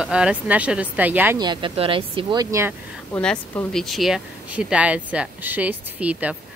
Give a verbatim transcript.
Наше расстояние, которое сегодня у нас в Палм-Биче считается шесть фитов.